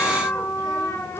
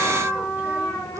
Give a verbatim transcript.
(no speech)